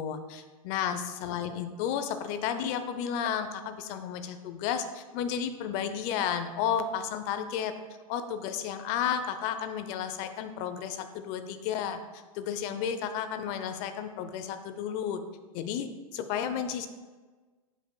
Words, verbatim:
Nah, selain itu, seperti tadi aku bilang, Kakak bisa memecah tugas menjadi perbagian. Oh, pasang target. Oh, tugas yang A, Kakak akan menyelesaikan progres satu dua tiga. Tugas yang B, Kakak akan menyelesaikan progres satu dulu. Jadi, supaya mencis